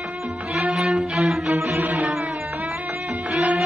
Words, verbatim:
(no speech)